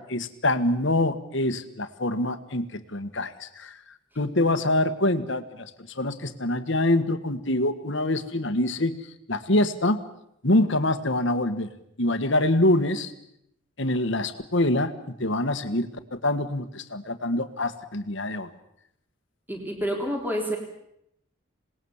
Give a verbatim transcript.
esta no es la forma en que tú encajes. Tú te vas a dar cuenta que las personas que están allá adentro contigo, una vez finalice la fiesta, nunca más te van a volver. Y va a llegar el lunes en la escuela y te van a seguir tratando como te están tratando hasta el día de hoy. ¿Y, y pero cómo puede ser